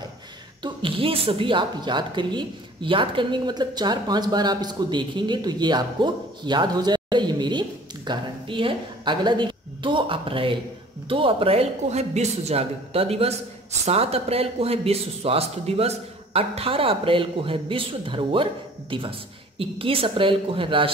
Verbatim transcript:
तो ये सभी आप याद करिए। याद करने का मतलब चार पांच बार आप इसको देखेंगे तो ये आपको याद हो जाएगा, ये मेरी गारंटी है। अगला देखिए, दो अप्रैल दो अप्रैल को है विश्व जागरूकता दिवस, सात अप्रैल को है विश्व स्वास्थ्य दिवस, अठारह अप्रैल को है विश्व धरोहर दिवस, इक्कीस अप्रैल को है राष्ट्रीय